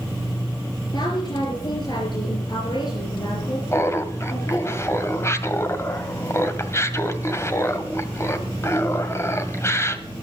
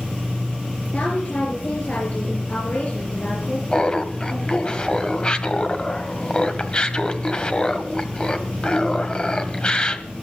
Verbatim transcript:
Now we try the same strategy in operation without this. Auto-pimple fire starter. I can start the fire with that bare hands.